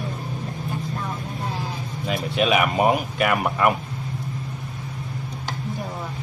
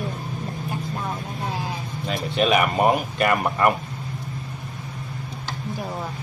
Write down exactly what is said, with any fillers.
Đây mình sẽ làm món cam mật ong. Được.